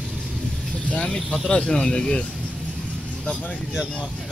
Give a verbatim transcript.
दामी खतरा छ भने के तपाईले के गर्नु